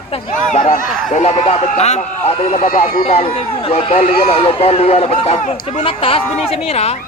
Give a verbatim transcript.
Barang, dela bababad ka. Ada yung nababa final. Yung tol, yung tol, yung nababa. Si Bunatas, Bini Semira.